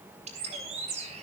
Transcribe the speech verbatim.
(no speech)